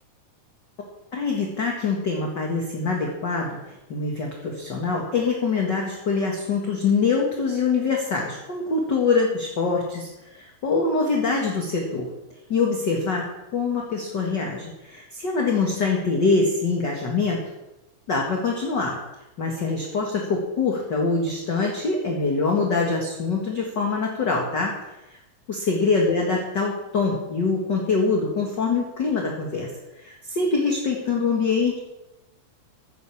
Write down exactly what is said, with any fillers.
Para evitar que um tema pareça inadequado em um evento profissional, é recomendável escolher assuntos neutros e universais, como cultura, esportes ou novidades do setor, e observar como a pessoa reage. Se ela demonstrar interesse e engajamento, dá para continuar, mas se a resposta for curta ou distante, é melhor mudar de assunto de forma natural, tá? O segredo é adaptar o tom e o conteúdo conforme o clima da conversa, sempre respeitando o ambiente